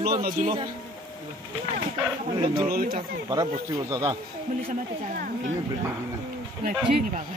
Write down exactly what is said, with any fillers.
Lo na julo. Julo le tak. Para posti ho sada. Muli sama ke jalan. Ini berdiri na. Ngaji ni ba.